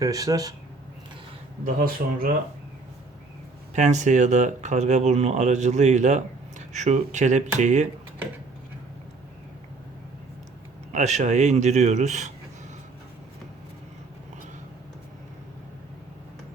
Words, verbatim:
arkadaşlar. Daha sonra pense ya da karga burnu aracılığıyla şu kelepçeyi aşağıya indiriyoruz.